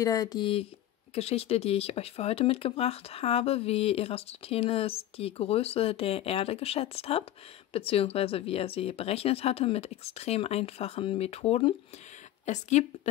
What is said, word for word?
wieder die Geschichte, die ich euch für heute mitgebracht habe, wie Eratosthenes die Größe der Erde geschätzt hat, beziehungsweise wie er sie berechnet hatte mit extrem einfachen Methoden. Es gibt